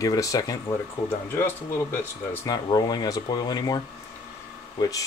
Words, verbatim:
Give it a second, let it cool down just a little bit so that it's not rolling as a boil anymore, which